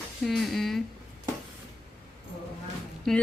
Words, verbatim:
Mm-mm.